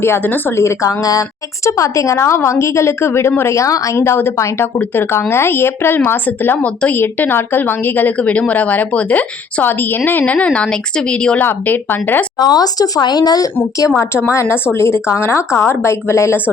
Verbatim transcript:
முடியாதுன்னு சொல்லியிருக்காங்க. நெக்ஸ்ட் பாத்தீங்கன்னா வங்கிகளுக்கு விடுமுறையா ஐந்தாவது பாயிண்டா கொடுத்திருக்காங்க. ஏப்ரல் மாசத்துல மொத்தம் எட்டு நாட்கள் வங்கிகளுக்கு விடுமுறை வரப்போகுது. ஸோ அது என்ன என்னன்னு நான் நெக்ஸ்ட் வீடியோல அப்டேட் பண்றேன். லாஸ்ட் ஃபைனல் முக்கிய மாற்றமா என்ன சொல்லியிருக்காங்கன்னா கார் பைக் விலையில